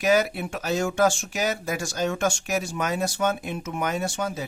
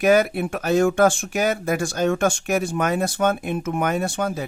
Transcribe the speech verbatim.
square into iota square, that is iota square is minus one into minus one, that